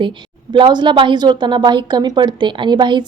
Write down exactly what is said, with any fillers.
ब्लाऊजला बाही जोडताना बाही कमी पडते आणि बाही